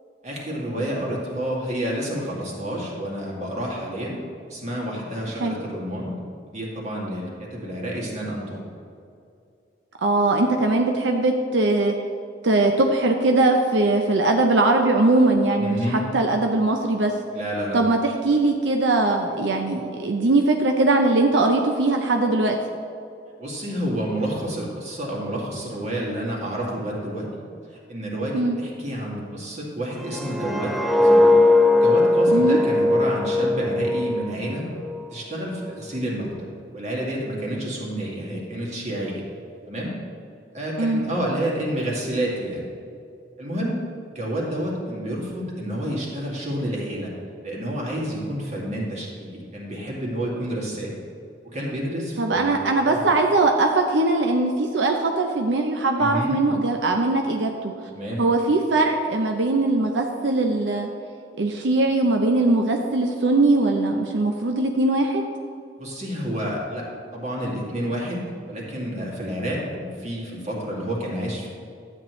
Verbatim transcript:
آخر رواية قريتها هي لسه ما خلّصتهاش وأنا باقراها حاليًا، اسمها "وحدها شجرة حلو. الرمان." ديّة طبعًا للكاتب العراقي سنان أنطون. آه، أنت كمان بتحب ت ت تُبحر كده في في الأدب العربي عمومًا يعني مش اهم. حتى الأدب المصري بس. لا، لا، طب لا. ما تحكي لي كده يعني ادّيني فكرة كده عن اللي أنت قريته فيها لحد دلوقتي. بُصّي، هو ملخص القصة أو ملخص الرواية اللي أنا أعرفه لغاية دلوقتي، إن الرواية دي إمم. بتحكي عن قصة واحد اسمه جواد كاظم. جواد كاظم ده اهم. كان عبارة عن شاب عراقي من عيلة بتشتغل في تغسيل الموتى، والعيلة ديّة ما كانتش سُنية، هي كانت شيعية، تمام؟ آآ إمم. كان آه، اللي هي الإيه، المغسلات يعني. المهم جواد دوّة كان بيرفض إن هو يشتغل شغل العيلة، لإن هو عايز يكون فنان تشكيلي، كان بيحب إن هو يكون رسام، وكان بيدرس طب أنا في أنا بس عايزة أوقّفك هنا لإن في سؤال خطر في دماغي وحابة أعرف اهم. منه إجا منّك إجابته. تمام. هو في فرق ما بين المغسل ال الشيعي وما بين المغسل السني والّا مش المفروض الاتنين واحد؟ بُصّي، هو لأ، طبعًا الاتنين واحد، ولكن آآ في العراق في في الفترة اللي هو كان عايش